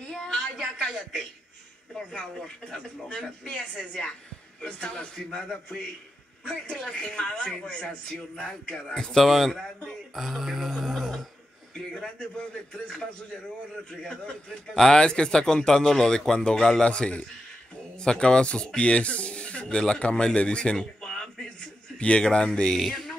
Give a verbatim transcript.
Ah, ya cállate, por favor. No empieces ya. Pues tu lastimada fue... Fue tu lastimada, sensacional, wey. Carajo. Estaban... Pie grande, ah. Te lo juro. Pie grande fueron de tres pasos y luego el refrigerador de tres pasos. Ah, es que está contando lo de cuando Gala se sacaba sus pies de la cama y le dicen pie grande.